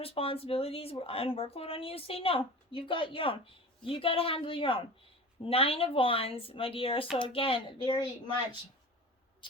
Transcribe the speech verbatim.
responsibilities and workload on you, say no. You've got your own. You got to handle your own. Nine of Wands, my dear. So again, very much